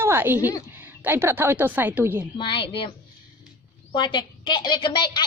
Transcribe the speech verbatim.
ว่ะอีกไอ้ประเทศตัวใส่ตู้เย็นไม่เวียมกว่าจะแกะเวกเบก